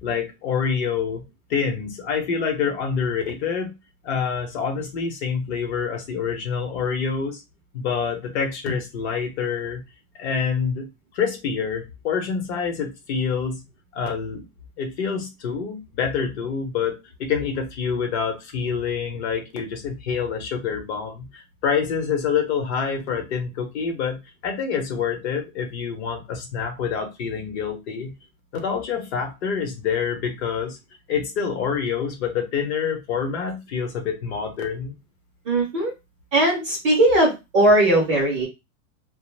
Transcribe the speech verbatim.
like Oreo tins. I feel like they're underrated. Uh, so honestly, same flavor as the original Oreos, but the texture is lighter and crispier. Portion size, it feels uh, it feels too better too, but you can eat a few without feeling like you just inhaled a sugar bomb. Prices is a little high for a tin cookie, but I think it's worth it if you want a snack without feeling guilty. Nostalgia factor is there because it's still Oreos, but the thinner format feels a bit modern. Mm-hmm. And speaking of Oreo variation,